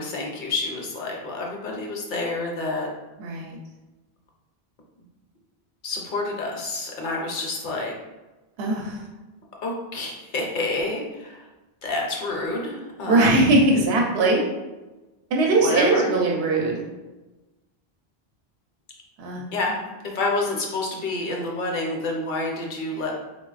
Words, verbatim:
thank you, she was like, "Well, everybody was there that" "supported us," and I was just like "Okay, that's rude, um" Right, exactly. And it is it is Whatever. really rude. Ugh. Yeah, if I wasn't supposed to be in the wedding, then why did you let